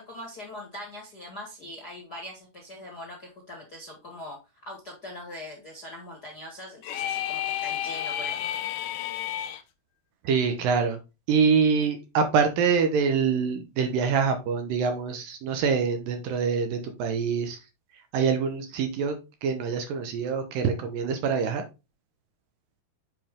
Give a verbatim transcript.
como así en montañas y demás, y hay varias especies de mono que justamente son como autóctonos de, de zonas montañosas, entonces es como que están llenos por ahí. Sí, claro. Y aparte de- del, del viaje a Japón, digamos, no sé, dentro de, de tu país, ¿hay algún sitio que no hayas conocido que recomiendes para viajar?